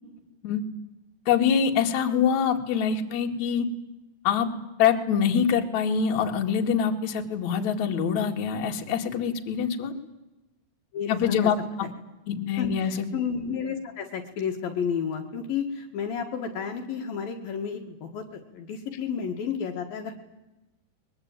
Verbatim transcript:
हुँ। कभी ऐसा हुआ आपकी लाइफ में कि आप प्रेप नहीं कर पाईं और अगले दिन आपके सर पे बहुत ज़्यादा लोड आ गया? ऐसे ऐसे कभी एक्सपीरियंस हुआ? मेरे या फिर साथ जब ऐसा आप पता आप है हैं या ऐसे कुछ? मेरे साथ ऐसा एक्सपीरियंस कभी नहीं हुआ क्योंकि मैंने आपको बताया ना कि हमारे घर में एक बहुत डिसिप्लिन मेंटेन किया जाता है। अगर